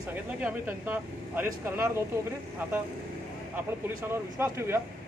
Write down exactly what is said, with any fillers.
सांगितलं की आम्ही त्यांना अरेस्ट करणार नव्हतो वगैरे. आता आपण पोलिसांवर विश्वास ठेवूया.